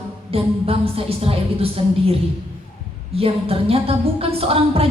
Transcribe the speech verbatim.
dan bangsa Israel itu sendiri, yang ternyata bukan seorang prajurit